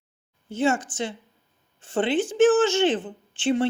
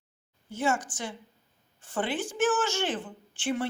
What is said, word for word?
Як це? Фрисбі ожив? Чи мені